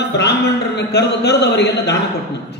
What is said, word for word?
ಬ್ರಾಹ್ಮಣರನ್ನ ಕರೆದು ಕರೆದು ಅವರಿಗೆಲ್ಲ ದಾನ ಕೊಟ್ಟನಂತೆ.